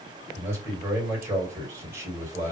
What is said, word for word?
It must be very much altered since she was last.